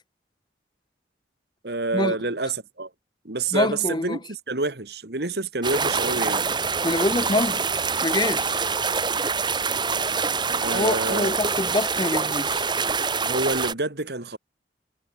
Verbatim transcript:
آه ممكن. للاسف اه. بس بس ممكن ممكن. فينيسيوس كان وحش، فينيسيوس كان وحش قوي يعني. ما انا بقول لك ممكن. ما جاش. هو هو آه يحط الضغط ما جابليش. هو اللي بجد كان